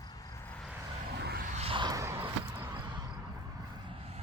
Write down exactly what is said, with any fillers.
(no speech)